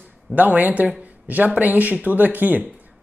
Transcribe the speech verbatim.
dá um Enter, já preenche tudo aqui.